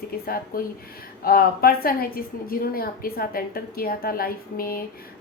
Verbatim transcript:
के साथ कोई पर्सन है जिस जिन्होंने आपके साथ एंटर किया था लाइफ में,